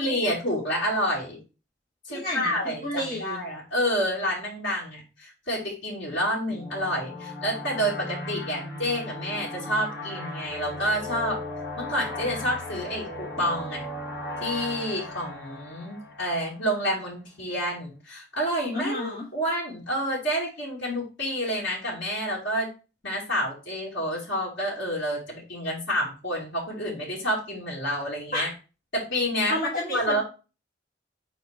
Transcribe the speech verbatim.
บุรีอ่ะถูกและอร่อยชื่อผ้าอะไรจำไม่ได้ละเออร้านดังๆอ่ะเคยไปกินอยู่รอบหนึ่งอร่อยแล้วแต่โดยปกติอ่ะเจ๊กับแม่จะชอบกินไงแล้วก็ชอบเมื่อก่อนเจ๊จะชอบซื้อไอ้คูปองอ่ะที่ของเออโรงแรมมนเทียนอร่อยมากอ้วนเออเจ๊ไปกินกันทุกปีเลยนะกับแม่แล้วก็น้าสาวเจ๊เขาชอบก็เออเราจะไปกินกันสามคนเพราะคนอื่นไม่ได้ชอบกินเหมือนเราอะไรเงี้ยแต่ปีเนี้ยมันจะมีคน